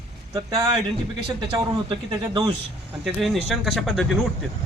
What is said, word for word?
तर त्या आयडेंटिफिकेशन त्याच्यावरून होतं की त्याचे दंश आणि त्याचे निशाण कशा पद्धतीने उठते.